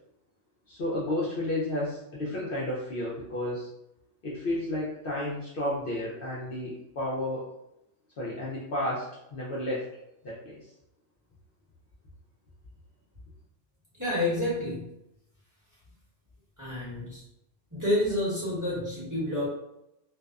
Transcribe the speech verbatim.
So a ghost village has a different kind of fear because it feels like time stopped there and the power, sorry, and the past never left that place. Yeah, exactly. And there is also the G P block